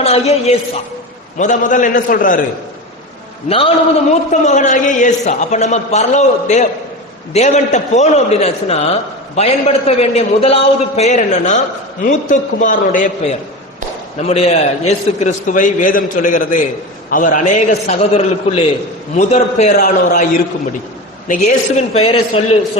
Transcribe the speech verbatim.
மகனாகிய ஏசா. முத முதல்ல என்ன சொல்றாரு? நான் உமது மூத்த மகனாகிய ஏசா. அப்ப நம்ம பரலோக தேவன்கிட்ட போனோம் அப்படின்னாச்சுன்னா பயன்படுத்த வேண்டிய முதலாவது பெயர் என்னன்னா மூத்த குமாரனுடைய பெயர். நம்முடைய இயேசு கிறிஸ்துவை வேதம் சொல்லுகிறது அவர் அநேக சகோதரர்களுக்குள்ளே முதற் பெயரானவராய் இருக்கும்படி. இன்னைக்கு இயேசுவின் பெயரை சொல்லு